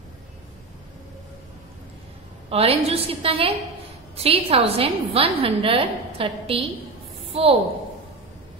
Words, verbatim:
Orange juice कितना है? Three thousand one hundred thirty four.